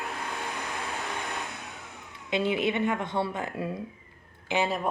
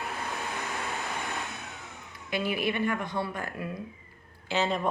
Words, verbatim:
And you even have a home button, and it will